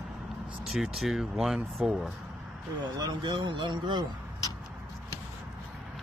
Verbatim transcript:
It's two two one four. We're gonna let them go and let them grow.